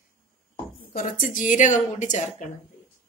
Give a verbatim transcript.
കുറച്ച് ജീരകം കൂടി ചേർക്കണം.